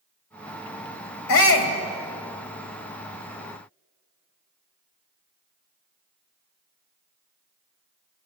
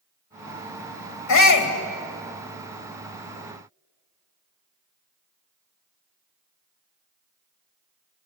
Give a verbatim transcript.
Hey!